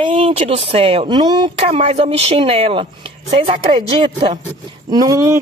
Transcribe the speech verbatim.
Gente do céu, nunca mais eu mexi nela. Vocês acreditam? Nunca.